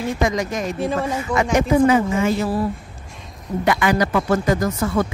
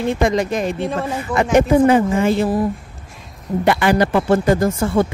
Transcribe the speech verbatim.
Ini talaga eh, di ba? At ito na nga yung daan na papunta dun sa hotel.